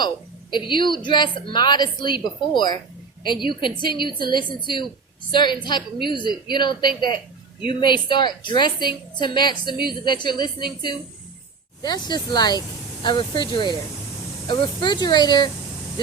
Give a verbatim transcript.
if you dress modestly before and you continue to listen to certain type of music, you don't think that you may start dressing to match the music that you're listening to? That's just like a refrigerator. A refrigerator